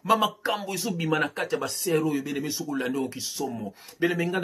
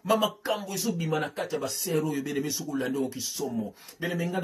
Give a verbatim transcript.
Mama kambo iso bimana kati ya basero yo bene mesuku lande okisomo. Bene